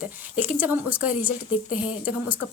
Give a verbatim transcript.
लेकिन जब हम उसका रिजल्ट देखते हैं, जब हम उसका